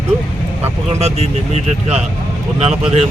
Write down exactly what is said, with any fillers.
తప్పకుండా దీన్ని ఇమీడియట్గా ఒక నెల పదిహేను